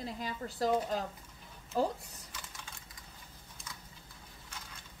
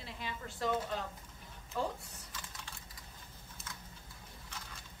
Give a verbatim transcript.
and a half or so of oats.